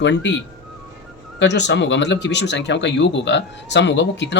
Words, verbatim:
twenty का जो सम होगा, मतलब कि विषम संख्याओं का योग होगा, सम होगा, वो कितना